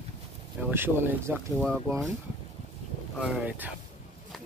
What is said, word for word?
I was showing you exactly what I'm going. Alright.